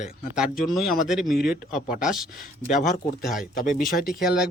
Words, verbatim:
তার জন্যই আমাদের মিউরেট অফ পটাশ ব্যবহার করতে হয়। তবে বিষয়টি খেয়াল রাখবেন,